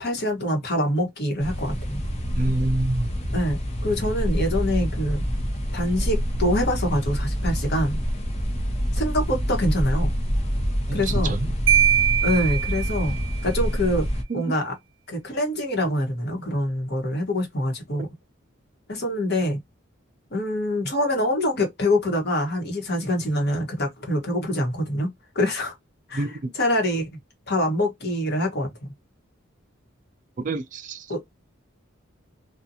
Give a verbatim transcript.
팔 시간 동안 밥 안 먹기를 할 것 같아요. 음, 네. 그리고 저는 예전에 그 단식도 해봐서 가지고 사십팔 시간 생각보다 괜찮아요. 어, 그래서 진짜요? 네, 그래서 그러니까 좀 그 뭔가 아- 그 클렌징이라고 해야 되나요? 그런 거를 해보고 싶어가지고 했었는데 음 처음에는 엄청 게- 배고프다가 한 이십사 시간 지나면 그닥 별로 배고프지 않거든요. 그래서 음, 차라리 밥 안 먹기를 할 것 같아요. 저는 어,